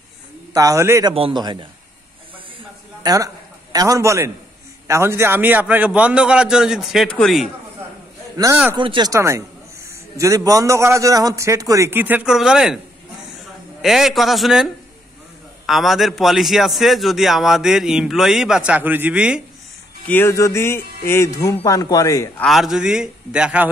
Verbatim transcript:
তাহলে এটা বন্ধ হয় না। এখন এখন বলেন, এখন যদি আমি আপনাকে বন্ধ করার জন্য যদি থ্রেট করি, না কোনো চেষ্টা নাই, যদি বন্ধ করার জন্য এখন থ্রেট করি, কি থ্রেট করবো জানেন? এই কথা শুনেন, আমাদের পলিসি আছে, যদি আমাদের এমপ্লয়ি বা চাকরিজীবী কেউ যদি এই ধূমপান করে আর যদি দেখা